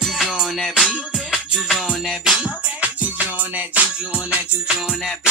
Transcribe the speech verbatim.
Juju on that beat. Juju on that beat. Juju on that, juju on that, juju on that beat.